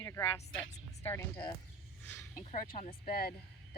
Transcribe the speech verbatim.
grass that's starting to encroach on this bed